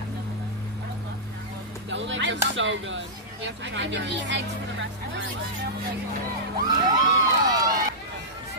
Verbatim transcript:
Deviled eggs are so that. good. You have to try I could eat eggs for the rest of my life.